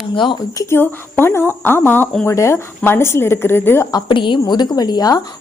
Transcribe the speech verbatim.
ஐயோ பணம், ஆமா, உங்களோட மனசுல இருக்கிறது அப்படியே முதுகு வழியா